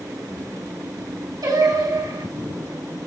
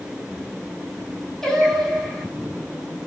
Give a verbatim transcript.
(no speech)